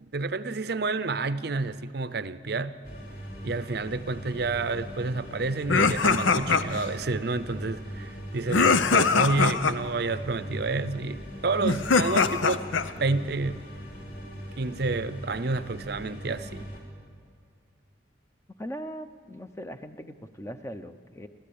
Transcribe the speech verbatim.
De repente sí se mueven máquinas y así como que a limpiar. Y al final de cuentas ya después desaparecen y ya más cuchillado a veces, ¿no? Entonces dicen, oye, que no hayas prometido eso. Y todos los, todos los tipos veinte, quince años aproximadamente así. Ojalá, no sé, la gente que postulase a lo que